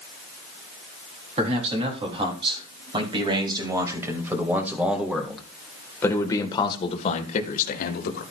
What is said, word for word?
Perhaps enough of humps might be raised in Washington for the wants of all the world, but it would be impossible to find pickers to handle the crop.